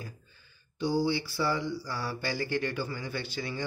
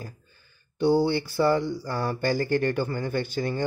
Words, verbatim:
हैं। तो एक साल पहले के डेट ऑफ मैन्युफैक्चरिंग है